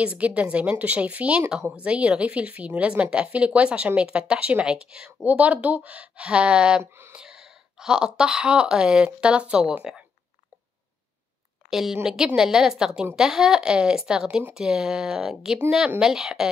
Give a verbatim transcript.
كويس جدا زي ما انتوا شايفين اهو زي رغيف الفينو. لازم تقفلي كويس عشان ما يتفتحش معاكي. وبرده ه... هقطعها ثلاث صوابع. الجبنه اللي انا استخدمتها استخدمت جبنه ملح